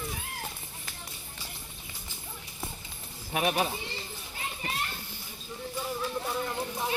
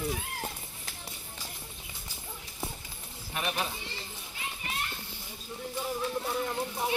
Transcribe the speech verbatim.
সারা পারা